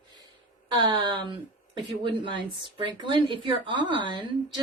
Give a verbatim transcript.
Um, if you wouldn't mind sprinkling. If you're on, just